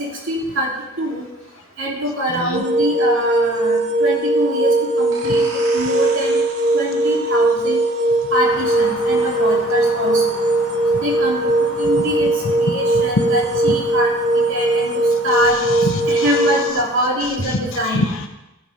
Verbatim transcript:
sixteen thirty-two and took around the uh, twenty-two years to complete with more than twenty thousand artisans and the workers also. They concluding the its creation, the chief architect and Ustad Ahmad Lahori is the designer.